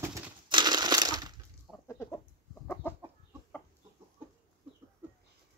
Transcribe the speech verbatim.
(no speech)